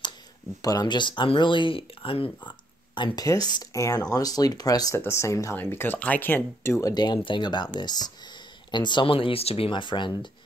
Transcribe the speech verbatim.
but I'm just, I'm really, I'm, I'm pissed and honestly depressed at the same time, because I can't do a damn thing about this. And someone that used to be my friend